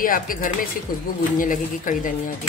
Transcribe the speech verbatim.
ये आपके घर में इसकी खुशबू गूंजने लगेगी कड़ी धनिया की।